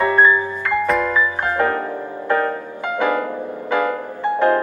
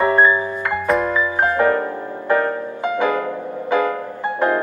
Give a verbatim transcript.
(no speech)